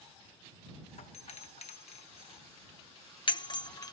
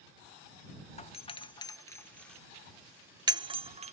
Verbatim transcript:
(no speech)